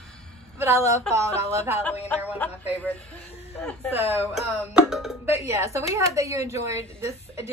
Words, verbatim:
But I love fall and I love Halloween. They're one of my favorites. So, um, but yeah, so we hope that you enjoyed this edition